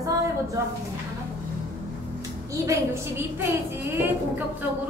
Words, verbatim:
그래서 해보죠. 이백육십이 페이지 본격적으로